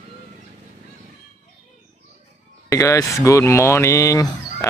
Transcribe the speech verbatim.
Hey guys, good morning.